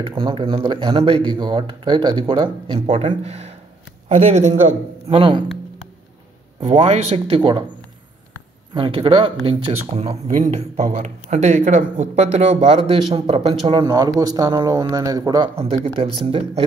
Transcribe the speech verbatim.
పెట్టుకున్నాం రెండు వందల ఎనభై గిగావాట్, రైట్, అది కూడా ఇంపార్టెంట్. అదేవిధంగా మనం వాయుశక్తి కూడా మనకి ఇక్కడ లింక్ చేసుకున్నాం, విండ్ పవర్. అంటే ఇక్కడ ఉత్పత్తిలో భారతదేశం ప్రపంచంలో నాలుగో స్థానంలో ఉందనేది కూడా అందరికీ తెలిసిందే.